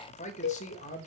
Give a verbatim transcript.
If I could see objects